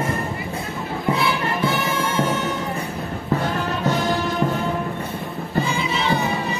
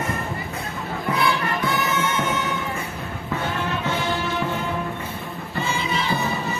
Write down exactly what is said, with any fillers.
(no speech)